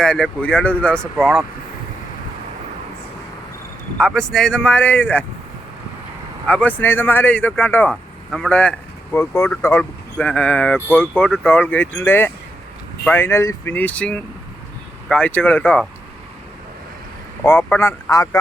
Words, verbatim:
അല്ലേ കുരിയാണ്ട് ഒരു ദിവസം പോകണം. അപ്പോൾ സ്നേഹിതന്മാരെ അപ്പോൾ സ്നേഹിതന്മാരെ ഇതൊക്കെ കേട്ടോ നമ്മുടെ കോഴിക്കോട് ടോൾ കോഴിക്കോട് ടോൾ ഗേറ്റിൻ്റെ ഫൈനൽ ഫിനിഷിങ് കാഴ്ചകൾ കേട്ടോ. ഓപ്പൺ ആക്കാൻ